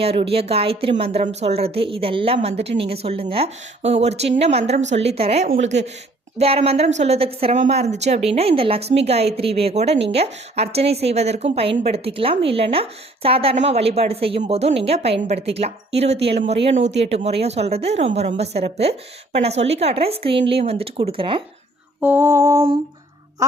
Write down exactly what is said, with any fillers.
யாருடைய காயத்ரி மந்திரம் சொல்கிறது இதெல்லாம் வந்துட்டு நீங்கள் சொல்லுங்கள். ஒரு சின்ன மந்திரம் சொல்லித்தரேன். உங்களுக்கு வேறு மந்திரம் சொல்வதற்கு சிரமமாக இருந்துச்சு அப்படின்னா இந்த லக்ஷ்மி காயத்ரிவே கூட நீங்கள் அர்ச்சனை செய்வதற்கும் பயன்படுத்திக்கலாம், இல்லைன்னா சாதாரணமாக வழிபாடு செய்யும் போதும் நீங்கள் பயன்படுத்திக்கலாம். இருபத்தி ஏழு முறையோ நூற்றி எட்டு முறையோ சொல்கிறது ரொம்ப ரொம்ப சிறப்பு. இப்போ நான் சொல்லி காட்டுறேன், ஸ்க்ரீன்லேயும் வந்துட்டு கொடுக்குறேன். ஓம்